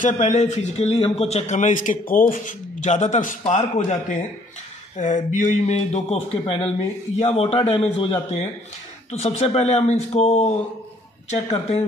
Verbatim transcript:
सबसे पहले फिजिकली हमको चेक करना है, इसके कोफ ज़्यादातर स्पार्क हो जाते हैं बीओई में, दो कोफ के पैनल में, या वाटर डैमेज हो जाते हैं। तो सबसे पहले हम इसको चेक करते हैं